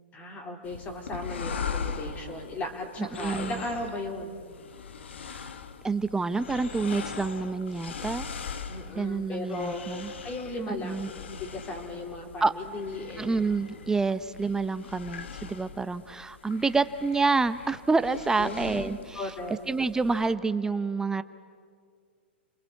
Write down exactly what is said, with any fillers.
Ah, okey. So, kasama na yung accommodation ila at tsaka ilang Mm. araw ba yun? Hindi ko nga alam parang two nights lang naman yata, Mm, gano'n lang pero yata. kayong lima lang, Mm. hindi kasama yung mga Ah family and mm, yes, lima lang kami. So, 'di ba parang ang bigat niya para Yes, sa'kin. kasi correct. medyo mahal din yung mga